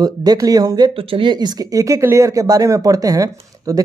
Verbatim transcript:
तो देख लिए होंगे। तो चलिए इसके एक एक लेयर के बारे में पढ़ते हैं। तो